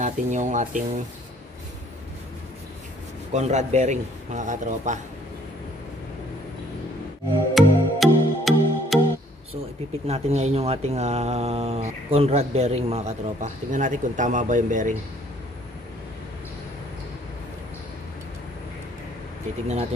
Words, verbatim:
natin yung ating Conrad bearing, mga katropa. So ipipit natin ngayon yung ating uh, Conrad bearing, mga katropa. Tingnan natin kung tama ba yung bearing. Titignan natin